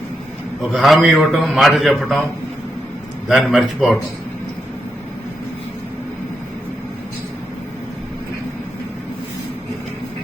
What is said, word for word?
ఒక హామీ ఇవ్వటం, మాట చెప్పటం, దాన్ని మర్చిపోవటం.